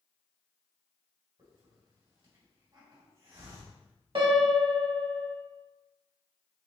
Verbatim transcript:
(no speech)